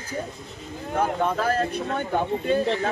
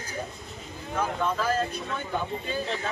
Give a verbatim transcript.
দাদা এক সময় দাপুটে